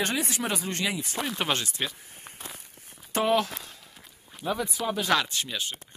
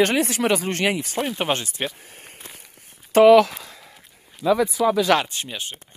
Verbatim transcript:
Jeżeli jesteśmy rozluźnieni w swoim towarzystwie, to nawet słaby żart śmieszy.